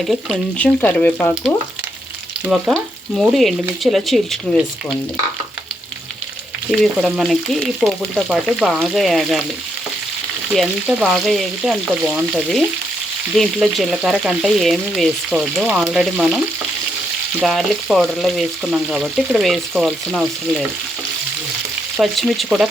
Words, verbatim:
అలాగే కొంచెం కరివేపాకు, ఒక మూడు ఎండుమిర్చి ఇలా చీల్చుకుని వేసుకోండి. ఇవి కూడా మనకి ఈ పోపులతో పాటు బాగా వేగాలి. ఎంత బాగా వేగితే అంత బాగుంటుంది. దీంట్లో జీలకర్ర కంటే ఏమీ వేసుకోవద్దు. ఆల్రెడీ మనం గార్లిక్ పౌడర్లో వేసుకున్నాం కాబట్టి ఇక్కడ వేసుకోవాల్సిన అవసరం లేదు. పచ్చిమిర్చి కూడా